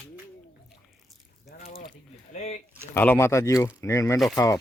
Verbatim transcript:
હાલો માતાજીઓ નીણ મેંડો ખાવા